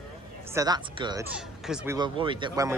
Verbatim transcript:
So that's good, because we were worried that when we